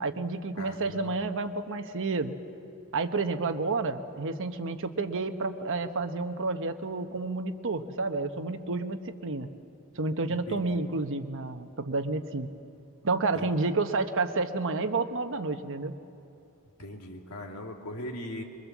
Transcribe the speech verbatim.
Aí tem dia que começa às sete da manhã e vai um pouco mais cedo. Aí, por exemplo, agora, recentemente eu peguei para fazer um projeto como monitor, sabe? Eu sou monitor de uma disciplina. Sou monitor de anatomia, Entendi. inclusive, na faculdade de medicina. Então, cara, tem dia que eu saio de casa às sete da manhã e volto nove da noite, entendeu? Entendi. Caramba, correria.